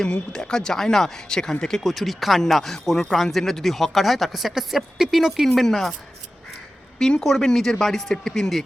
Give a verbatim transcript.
মুখ দেখা যায় না সেখান থেকে কচুরি খান না। কোনো ট্রান্সজেন্ডার যদি হকার হয় তার কাছে একটা সেফটি পিনও কিনবেন না, পিন করবেন নিজের বাড়ির সেফটি পিন দিয়ে।